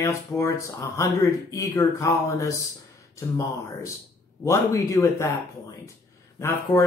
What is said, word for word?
transports one hundred eager colonists to Mars. What do we do at that point? Now, of course,